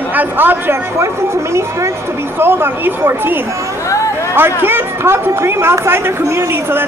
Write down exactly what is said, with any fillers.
as objects forced into miniskirts to be sold on East fourteenth. Our kids taught to dream outside their community so that